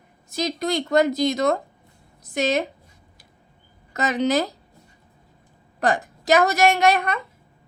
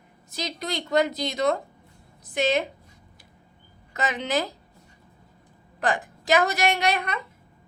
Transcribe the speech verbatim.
सी two equal zero से करने पर क्या हो जाएगा यहाँ